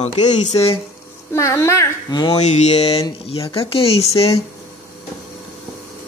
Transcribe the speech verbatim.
¿Qué dice? Mamá. Muy bien. ¿Y acá qué dice?